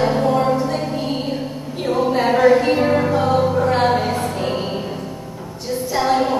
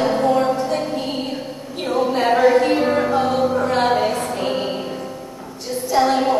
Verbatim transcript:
Warm the heat, you'll never hear of privacy. Just tell him